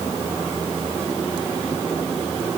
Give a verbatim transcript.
(no speech)